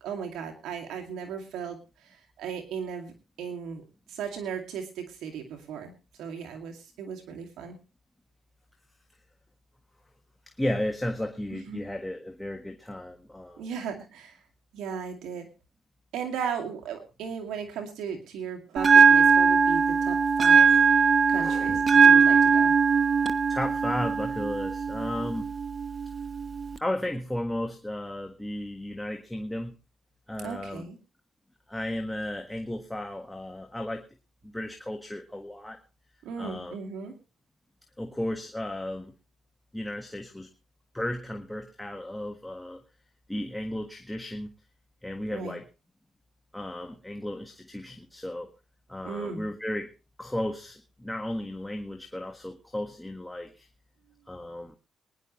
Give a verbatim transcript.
oh my God, I I've never felt uh, in a in such an artistic city before. So yeah, it was it was really fun. Yeah, it sounds like you you had a, a very good time. Um, Yeah, yeah, I did. And uh, w- in, when it comes to to your bucket list, what would be the top five countries you would like to go? Top five bucket list. Um, I would think foremost uh, the United Kingdom. Um, Okay. I am a Anglophile. Uh, I like British culture a lot. Mm, Um, mm-hmm. of course, um, the United States was birthed kind of birthed out of uh, the Anglo tradition, and we have Right. like um, Anglo institutions. So uh, Mm, we're very close, not only in language but also close in like um,